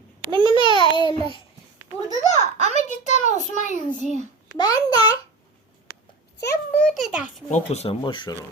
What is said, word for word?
Benim e, burada da ama cidden Osman yazıyor. Ben de. Sen burada dersin. Oku sen, boş ver onu.